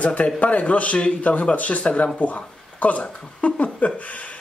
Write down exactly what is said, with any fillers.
Za te parę groszy i tam chyba trzysta gram pucha. Kozak.